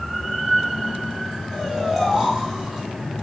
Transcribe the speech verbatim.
(no speech)